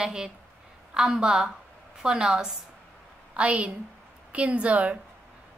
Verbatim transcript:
आहेत. आंबा, फणस, ऐन, किंजळ,